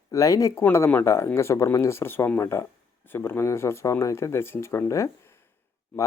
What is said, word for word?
Line ఎక్కువ ఉండదన్నమాట. ఇంకా సుబ్రహ్మణ్యేశ్వర స్వామి అన్నమాట. సుబ్రహ్మణ్యేశ్వర స్వామిని అయితే దర్శించుకోండి.